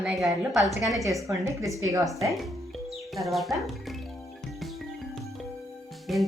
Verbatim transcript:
అన్నయ్య గారెలు పలచగానే చేసుకోండి, క్రిస్పీగా వస్తాయి. తర్వాత